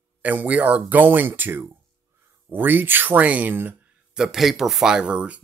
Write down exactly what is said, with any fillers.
and we are going to retrain the paper fivers